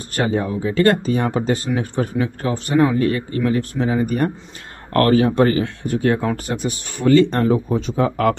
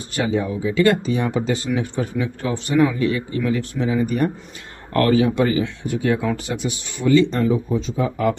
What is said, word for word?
चले आओगे। ठीक है, तो यहाँ पर देख नेक्स्ट पर नेक्स्ट का ऑप्शन है, ओनली एक ईमेल इसमें रहने दिया और यहाँ पर जो कि अकाउंट सक्सेसफुली अनलॉक हो चुका आप